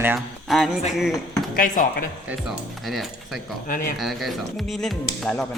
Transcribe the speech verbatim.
แล้วอ่านี่คือใกล้ศอกก็ได้ใกล้ศอกอันเนี้ยไส้กรอกอันเนี้ยอันนั้นใกล้ศอกพวกนี้เล่นหลายรอบไป